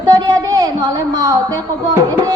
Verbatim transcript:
Victoria de, no alam mo, te ko po,